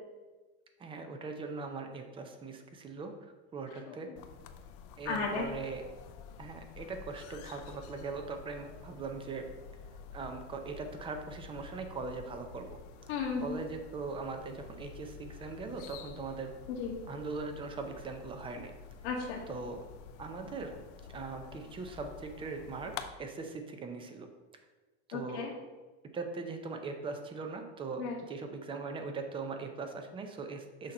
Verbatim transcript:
হ্যাঁ, ওটার জন্য আমার এ প্লাস মিস গেছিল পুরোটাতে। এরপরে হ্যাঁ, এটা কষ্ট হালকা পাতলা গেল। তারপরে ভাবলাম যে এটা তো খারাপ করছি, সমস্যা নেই, কলেজে ভালো করবো। কলেজে তো আমাদের যখন এইচএস এক্সাম গেল তখন তোমাদের আন্দোলনের জন্য সব এক্সামগুলো হয়নি। আচ্ছা, তো আমাদের কিছু সাবজেক্টের মার্ক এসএসসি থেকে নিছিল। তো এটাতে যেহেতু আমার এ প্লাস ছিল না, তো যেসব এক্সাম হয় না ওইটাতে আমার এ প্লাস আসে নাই। সো